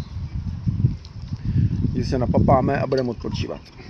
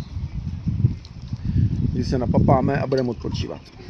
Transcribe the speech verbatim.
že se napapáme a budeme odpočívat.